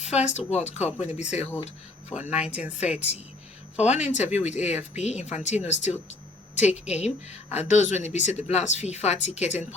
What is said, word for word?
first World Cup when be say hold for nineteen thirty. For one interview with A F P, Infantino still take aim at those when be say the blast FIFA ticketing